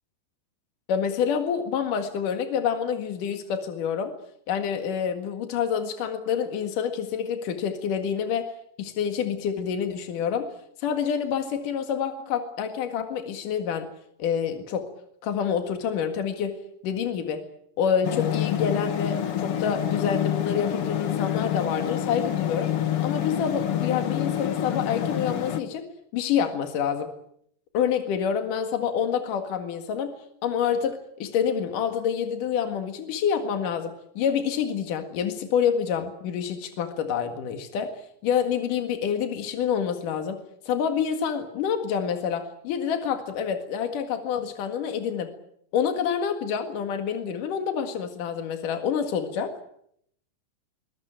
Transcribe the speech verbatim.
Ya, mesela bu bambaşka bir örnek ve ben buna yüzde yüz katılıyorum. Yani, eee, bu bu tarz alışkanlıkların insanı kesinlikle kötü etkilediğini ve içten içe bitirdiğini düşünüyorum. Sadece, hani, bahsettiğin o sabah kalk erken kalkma işini ben, eee, çok kafama oturtamıyorum. Tabii ki dediğim gibi, o çok iyi gelen ve çok da düzenli bunları yapabilen insanlar da vardır, saygı duyuyorum ama bir sabah ya, bir insanın sabah erken uyanması için bir şey yapması lazım. Örnek veriyorum, ben sabah onda kalkan bir insanım ama artık, işte, ne bileyim, altıda yedide uyanmam için bir şey yapmam lazım. Ya bir işe gideceğim, ya bir spor yapacağım, yürüyüşe çıkmak da dâhil buna işte. Ya, ne bileyim, bir evde bir işimin olması lazım. Sabah bir insan ne yapacağım mesela? yedide kalktım, evet, erken kalkma alışkanlığını edindim. ona kadar ne yapacağım? Normalde benim günümün onda başlaması lazım mesela. O nasıl olacak?